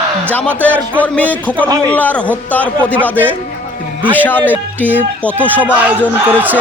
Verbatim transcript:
জামাতের কর্মী খোকন মোল্লার হত্যার প্রতিবাদে বিশাল একটি পথসভা আয়োজন করেছে